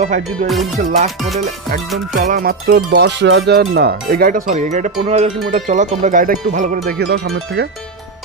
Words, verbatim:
Five G দু হাজার উনিশের লাস্ট মডেল, একদম চলা মাত্র দশ হাজার না এই গাড়িটা সরি এই গাড়িটা পনেরো হাজার কিলোমিটার চলা। তোমরা গাড়িটা একটু ভালো করে দেখিয়ে দাও সামনের থেকে।